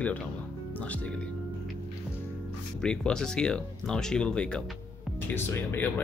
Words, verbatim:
उठाऊंगा नाश्ते के लिए. Breakfast is here. Now she will wake up. She's doing a makeup right